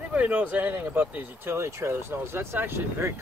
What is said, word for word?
Anybody knows anything about these utility trailers knows that's actually a very